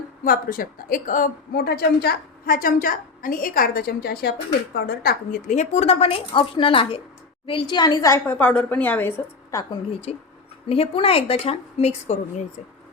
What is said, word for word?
वापरू शकता. एक मोठा चमचा, हा चमचा आणि एक अर्धा चमचा अशी आपण मिल्क पावडर टाकून घेतली. हे पूर्णपणे ऑप्शनल आहे. वेलची आणि जायफळ पावडर पण यावेळेसच टाकून घ्यायची आणि हे पुन्हा एकदा छान मिक्स करून घ्यायचे.